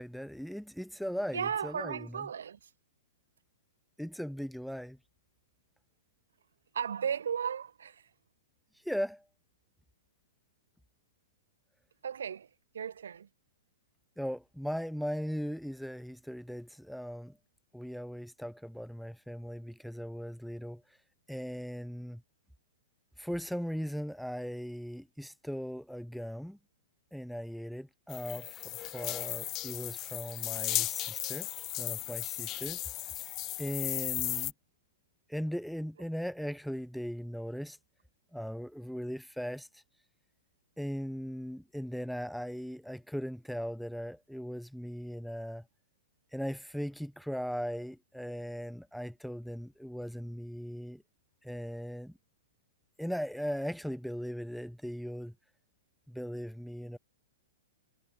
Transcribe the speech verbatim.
Like that, it's it's a lie. Yeah, It's a lie, you hormic know. bullets. It's a big lie. A big lie? Yeah. Okay, your turn. Oh, my my is a history that's um we always talk about in my family because I was little, and for some reason I stole a gum and I ate it. Uh, for, for it was from my sister, one of my sisters, and and and, and a- actually they noticed uh really fast, and and then I I, I couldn't tell that I, it was me, and uh and I fakey cry, and I told them it wasn't me, and and I, I actually believe it that they would believe me, you know.